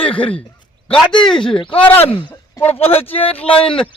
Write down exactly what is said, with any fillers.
ખરી ગાદી છે કરન પણ પછી ચેટ લાઈન